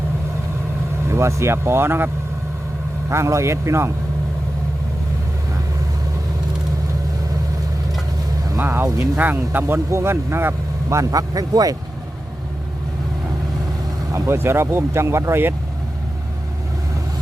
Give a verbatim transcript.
หรือว่าเสียปอนะครับทางร้อยเอ็ดพี่น้องมาเอาหินทางตำบลภูเงินนะครับบ้านพักแท่งกล้วยอำเภอเสรภูมิจังหวัดร้อยเอ็ด